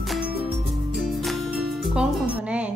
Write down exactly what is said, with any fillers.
Com o cotonete,